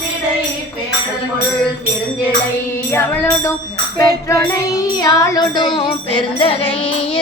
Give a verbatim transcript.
திருந்திளை அவளோடும் பெற்றொனை ஆளோடும் பெருந்தகை